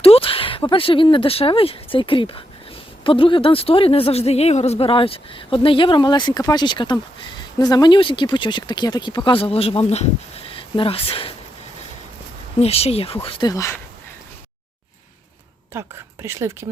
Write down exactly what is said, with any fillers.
Тут, по-перше, він не дешевий, цей кріп. По-друге, в Дансторі не завжди є, його розбирають. Одне євро, малесенька пачечка, там, не знаю, манюсенький пучочок такий, я такий показувала вже вам на, не раз. Ні, ще є, фух, встигла. Так, прийшли в кімнату.